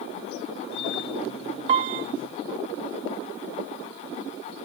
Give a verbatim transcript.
(no speech)